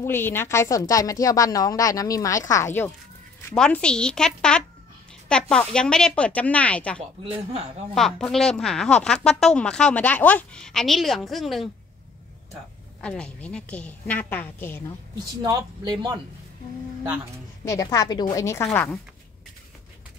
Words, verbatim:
บุรีนะใครสนใจมาเที่ยวบ้านน้องได้นะมีไม้ขายอยู่บอนสีแคทตัสแต่เปาะยังไม่ได้เปิดจำหน่ายจ้ะเปาะเพิ่งเริ่มหาเข้ามาเปาะเพิ่งเริ่มหาหอพักป้าตุ้มมาเข้ามาได้โอ้ยอันนี้เหลืองครึ่งหนึ่งอะไรไว้นะแกหน้าตาแกเนาะอิชินอฟเลมอนด่างเดี๋ยวเดี๋ยวพาไปดูไอ้นี้ข้างหลัง